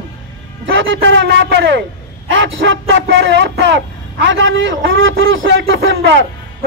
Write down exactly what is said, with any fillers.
যদি তারা না পারে এক সপ্তাহ পরে অর্থাৎ আগামী উনত্রিশে ডিসেম্বর